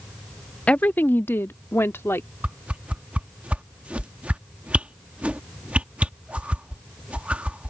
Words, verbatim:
Everything he did went like...